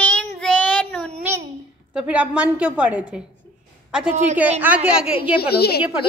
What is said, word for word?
Meme जे नून मिन। तो फिर आप मन क्यों पढ़े थे? अच्छा ठीक है, आगे आगे ये पढ़ो, ये पढ़ो।